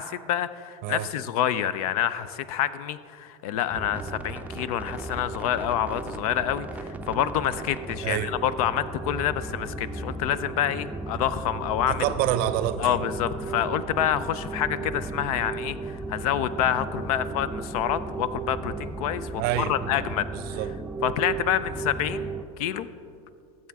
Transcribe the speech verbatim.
حسيت بقى اه. نفسي صغير، يعني انا حسيت حجمي لا انا سبعين كيلو، انا حاسس ان انا صغير قوي، عضلاتي صغيره قوي. فبرضه ما سكتش، يعني انا ايوه، برضه عملت كل ده بس ما سكتش، قلت لازم بقى ايه اضخم او اعمل. اكبر العضلات اه دي. بالظبط، فقلت بقى هخش في حاجه كده اسمها يعني ايه، هزود بقى، هاكل بقى فائض من السعرات واكل بقى بروتين كويس ايوه، واتمرن اجمد. بالظبط. فطلعت بقى من سبعين كيلو